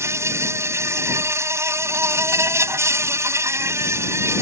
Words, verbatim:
(no speech)